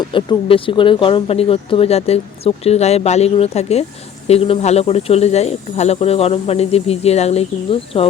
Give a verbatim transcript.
একটু বেশি করে গরম পানি করতে হবে, যাতে চোখটির গায়ে বালিগুলো থাকে সেগুলো ভালো করে চলে যায়। একটু ভালো করে গরম পানি দিয়ে ভিজিয়ে রাখলে কিন্তু